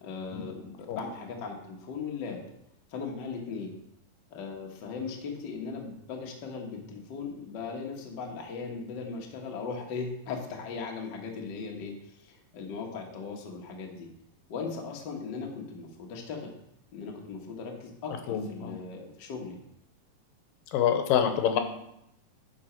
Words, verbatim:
آآ باعمل حاجات على التليفون واللاب، فأنا معايا الاتنين. آآ فهي مشكلتي إن أنا باجي أشتغل بالتليفون، بالاقي نفسي في بعض الأحيان بدل ما أشتغل أروح إيه، أفتح أي حاجة من الحاجات اللي هي الإيه، المواقع التواصل والحاجات دي، وأنسى أصلًا إن أنا كنت المفروض أشتغل، إن أنا كنت المفروض أركّز أكتر في مفهوم آه. ال في شغلي. آه فاهمك طبعًا.